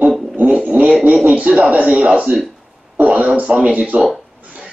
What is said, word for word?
你你你你知道，但是你老是不往那方面去做。